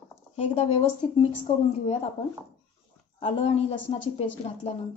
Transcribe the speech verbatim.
हे एकदा व्यवस्थित मिक्स करून घेऊयात आपण. आलं आणि लसणाची पेस्ट घातल्यानंतर